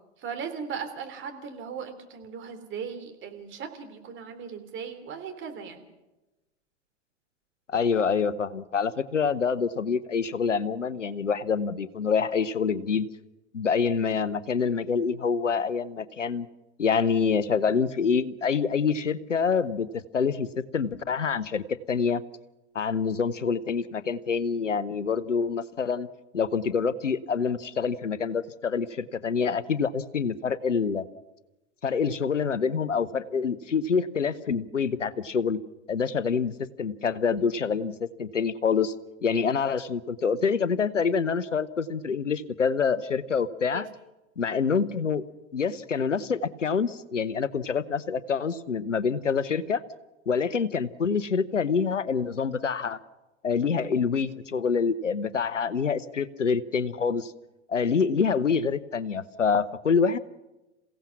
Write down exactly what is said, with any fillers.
فلازم بقى أسأل حد اللي هو انتوا تعملوها ازاي، الشكل بيكون عامل ازاي، وهكذا يعني. ايوه ايوه فاهمك. على فكره ده ده طبيعي في اي شغل عموما، يعني الواحد لما بيكون رايح اي شغل جديد باي ما- مكان المجال ايه هو ايا مكان، يعني شغالين في ايه، اي اي شركه بتختلف السيستم بتاعها عن شركات تانية، عن نظام شغل تاني في مكان تاني. يعني برضو مثلا لو كنت جربتي قبل ما تشتغلي في المكان ده تشتغلي في شركه تانية، اكيد لاحظتي ان فرق فرق الشغل ما بينهم، او فرق ال... في في اختلاف في الواي بتاعت الشغل. ده شغالين بسيستم كذا، دول شغالين بسيستم تاني خالص. يعني انا علشان كنت قلت لك قبل كده تقريبا ان انا اشتغلت كول سنتر انجلش في كذا شركه وبتاع، مع انهم كانوا يس كانوا نفس الاكونتس، يعني انا كنت شغال في نفس الاكونتس ما بين كذا شركه، ولكن كان كل شركه ليها النظام بتاعها، آه، ليها الواي في الشغل ال- بتاعها، ليها سكريبت غير التاني خالص، آه، ليه- ليها واي غير التانيه. ف- فكل واحد